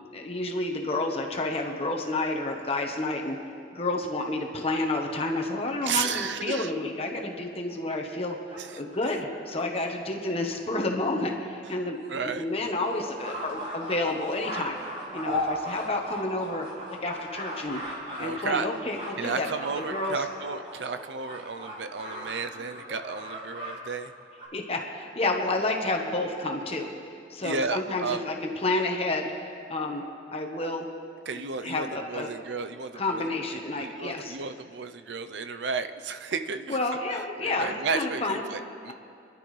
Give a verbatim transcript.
Usually the girls, I try to have a girls' night or a guys' night, and girls want me to plan all the time. I said, well, I don't know how I'm going to feel in a week. I got to do things where I feel good. So I got to do them in the spur of the moment. And the, the Right. men always are available anytime. You know, if I say, how about coming over like after church and, and playing? Okay. Okay, we'll Can do I come that. The over? Can I girls, come over? Can I come over on the ba- on the man's end and got on the girl's day? yeah, yeah. Well, I like to have both come too. So Yeah. sometimes if Um. I can plan ahead, um, I will Okay. You want you have want the a, boys and girls. You want a the boys. combination night. You want, you Yes. want the boys and girls to interact. So you can- Well, yeah, yeah. like It's kind of matchmaking. fun. Play.